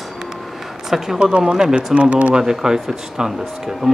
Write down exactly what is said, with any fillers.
先ほどもね別の動画で解説したんですけれども、